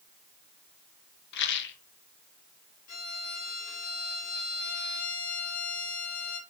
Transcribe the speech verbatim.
(no speech)